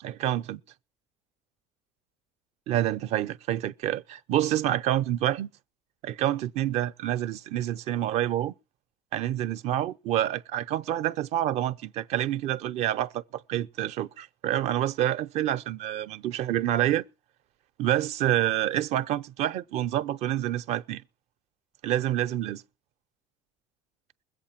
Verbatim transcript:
اكاونتنت. لا ده انت فايتك فايتك بص اسمع اكاونتنت واحد. اكاونت اتنين ده نزل نزل سينما قريب اهو، هننزل نسمعه. واكونت واحد ده انت تسمعه على ضمانتي، انت تكلمني كده تقول لي ابعت لك برقيه شكر، فاهم؟ انا بس اقفل عشان مندوب شاحن بيرن عليا. بس آه، اسمع اكونت واحد ونظبط وننزل نسمع اتنين. لازم لازم لازم.